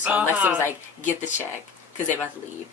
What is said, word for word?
So uh-huh. Alexa was like, get the check, because they about to leave.